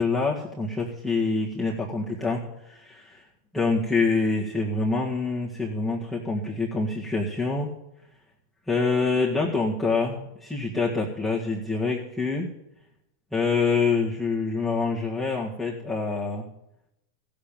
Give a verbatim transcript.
là, c'est ton chef qui, qui n'est pas compétent. Donc, euh, c'est vraiment, c'est vraiment très compliqué comme situation. Euh, dans ton cas, si j'étais à ta place, je dirais que euh, je, je m'arrangerais en fait à,